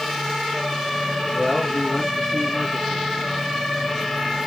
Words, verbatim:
Well, we went to see Marcus.